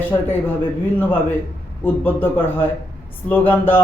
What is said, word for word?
বেসরকারিভাবে বিভিন্নভাবে উদ্বুদ্ধ করা হয়, স্লোগান দেওয়া